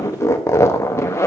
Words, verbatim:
(no speech)